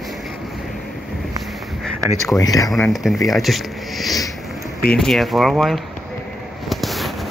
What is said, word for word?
and it's going down, and then we are just been here for a while.